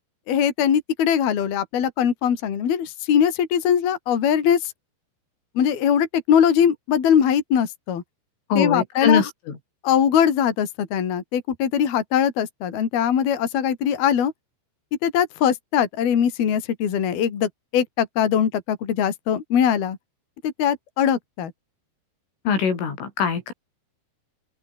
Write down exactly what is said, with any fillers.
हे त्यांनी तिकडे घालवलंय. आपल्याला कन्फर्म सांगितलं. म्हणजे सीनियर सिटिझन्सला अवेअरनेस म्हणजे एवढं टेक्नॉलॉजीबद्दल माहीत नसतं. हो, ते एकतर वापरायला नसतं. अवघड जात असतं त्यांना. ते कुठेतरी हाताळत असतात आणि त्यामध्ये असं काहीतरी आलं, की ते त्यात फसतात. अरे, मी सीनियर सिटिझन आहे. एक द एक टक्का दोन टक्का कुठे जास्त मिळाला, की ते त्यात अडकतात. अरे बाबा! काय